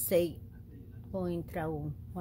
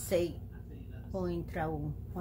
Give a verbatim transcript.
sei, vou entrar o